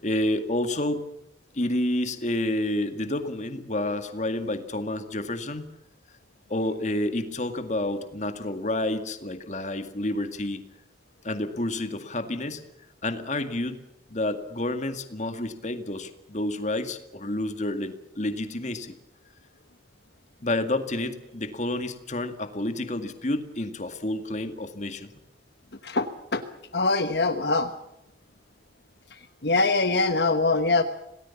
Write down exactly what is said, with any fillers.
Uh, also, it is uh, the document was written by Thomas Jefferson. All, uh, it talked about natural rights like life, liberty, and the pursuit of happiness, and argued that governments must respect those, those rights or lose their le- legitimacy. By adopting it, the colonies turned a political dispute into a full claim of nationhood. Oh yeah, wow. Yeah, yeah, yeah. No, well, yeah.